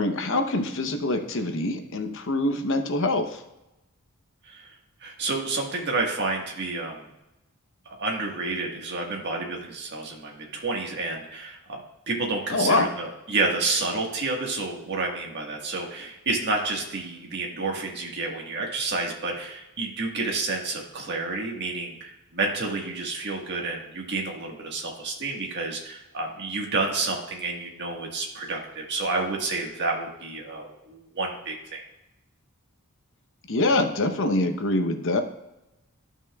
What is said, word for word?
How can physical activity improve mental health? So something that I find to be um, underrated. So I've been bodybuilding since I was in my mid twenties, and uh, people don't Oh, consider wow. the yeah the subtlety of it. So what do I mean by that? So it's not just the the endorphins you get when you exercise, but you do get a sense of clarity, meaning mentally you just feel good and you gain a little bit of self-esteem because um, you've done something and you know it's productive. So I would say that would be uh, one big thing. Yeah, definitely agree with that.